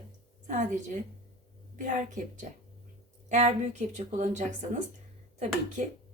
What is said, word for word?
sadece birer kepçe. Eğer büyük kepçe kullanacaksanız tabii ki